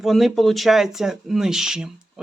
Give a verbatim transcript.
вони, виходить, нижчі.